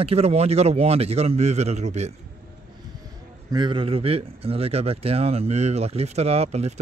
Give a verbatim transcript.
Give it a wind, you got to wind it, you got to move it a little bit. Move it a little bit and then let it go back down and move it, like lift it up and lift it